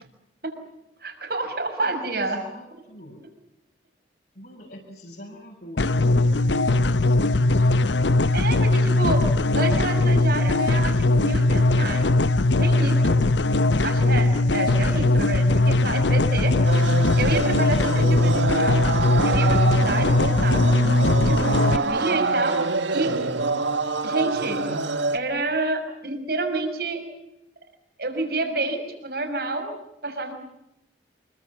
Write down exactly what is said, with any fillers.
Como que eu fazia? Exato. Mano, é bizarro. É, porque, tipo, antes da estagiária eu ganhava cinco mil reais. Nem isso. Acho que é, é, acho que é isso, na verdade. Porque no S B T, eu ia trabalhar todo dia pra estudar. Eu ia pra faculdade, voltava. Tipo, vivia e tal. E, gente, era literalmente. Eu vivia bem, tipo, normal. Passava